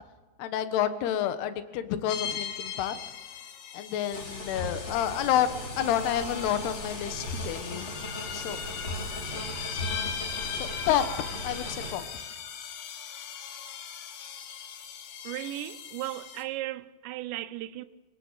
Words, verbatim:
and I got uh, addicted because of Linkin Park. And then uh, uh, a lot, a lot. I have a lot on my list to tell you. So, so pop. I would say pop. Really? Well, I um, I like Linkin